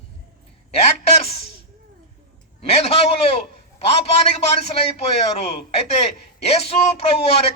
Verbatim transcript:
Actors, మేధావులు పాపానికి బానిసలైపోయారు. అయితే యేసు ప్రభు వారి